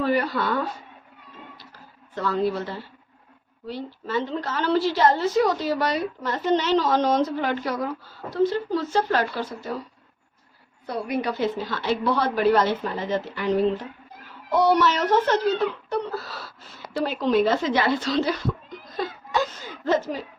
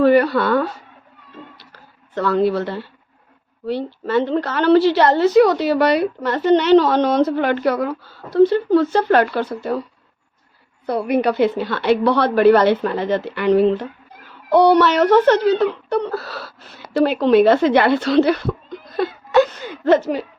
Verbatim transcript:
हाँ सवांगी बोलता है वही मैंने तुम्हें कहा ना मुझे जेलसी होती है भाई, तुम ऐसे नहीं नॉन नॉन से फ्लर्ट क्यों करो, तुम सिर्फ मुझसे फ्लर्ट कर सकते हो। सो विंग का फेस में हाँ एक बहुत बड़ी वाली स्माइल आ जाती है एंड विंग बोलता ओ माय गॉड सच में तुम तुम तुम एक ओमेगा से जेलस होते हो सच में।